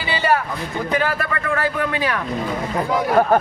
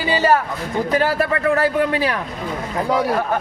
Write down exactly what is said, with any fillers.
ഉത്തരവാദിത്തപ്പെട്ട ഉടായ്പ കമ്പനിയാ.